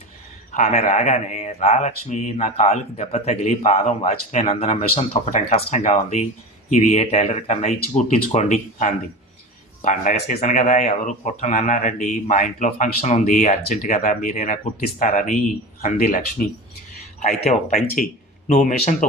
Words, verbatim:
ఆమె రాగానే, రాలక్ష్మి, నా కాలుకి దెబ్బ తగిలి పాదం వాచిపోయినందున మిషన్ తొక్కటం కష్టంగా ఉంది, ఇవి ఏ టైలర్ కన్నా ఇచ్చి కుట్టించుకోండి అంది. పండగ సీజన్ కదా, ఎవరు కుట్టనన్నారండి, మా ఇంట్లో ఫంక్షన్ ఉంది, అర్జెంట్ కదా, మీరైనా కుట్టిస్తారని అంది లక్ష్మి. అయితే ఒక పని చెయ్యి, నువ్వు మిషన్తో